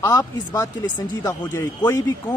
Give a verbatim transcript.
आप इस बात के लिए संजीदा हो जाए, कोई भी कौम